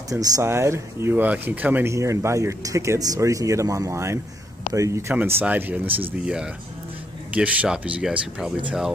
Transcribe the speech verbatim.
Inside, you uh, can come in here and buy your tickets, or you can get them online. But you come inside here, and this is the uh, gift shop, as you guys can probably tell.